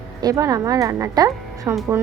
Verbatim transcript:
এবার আমার রান্নাটা সম্পূর্ণ